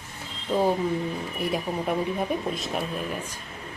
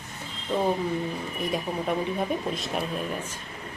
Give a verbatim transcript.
তো এই দেখো মোটামুটিভাবে পরিষ্কার হয়ে গেছে।